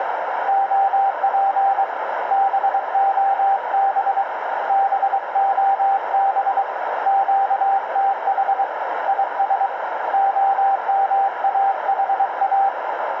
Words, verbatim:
(no speech)